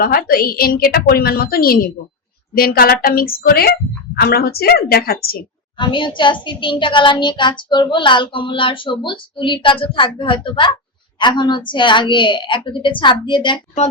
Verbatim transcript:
হয়। তো এই এনকেটা পরিমাণ মতো নিয়ে নিব, দেন কালারটা মিক্স করে আমরা হচ্ছে দেখাচ্ছি। আমি হচ্ছে আজকে তিনটা কালার নিয়ে কাজ করব, লাল, কমলা আর সবুজ। তুলির কাজও থাকবে হয়তো বা। এখন হচ্ছে আগে একটা দুটো ছাপ দিয়ে দেখ